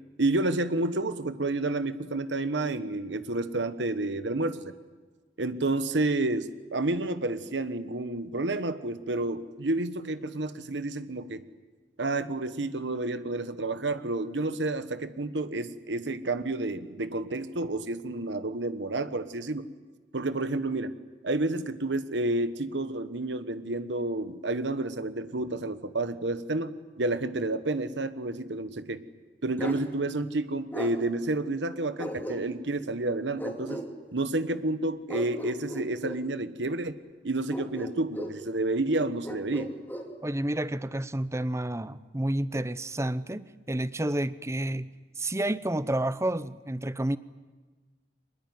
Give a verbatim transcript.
Y yo lo hacía con mucho gusto, porque puedo ayudarle a mí, justamente a mi mamá en, en, en su restaurante de, de almuerzos. ¿Eh? Entonces, a mí no me parecía ningún problema, pues, pero yo he visto que hay personas que se les dicen como que, ay, pobrecito, no deberían ponerse a trabajar, pero yo no sé hasta qué punto es, es el cambio de, de contexto o si es una doble moral, por así decirlo. Porque, por ejemplo, mira, hay veces que tú ves eh, chicos o niños vendiendo, ayudándoles a vender frutas a los papás y todo ese tema, y a la gente le da pena, es, ay, pobrecito, que no sé qué. Pero en cambio, si tú ves a un chico eh, de mesero, tú dices, ah, qué bacán, caché, él quiere salir adelante. Entonces, no sé en qué punto eh, es ese, esa línea de quiebre, y no sé qué opinas tú, porque si se debería o no se debería. Oye, mira que tocas un tema muy interesante, el hecho de que sí hay como trabajos, entre comillas,